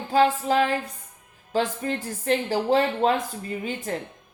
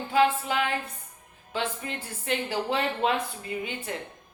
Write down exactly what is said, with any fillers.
past lives, but Spirit is saying the word wants to be written.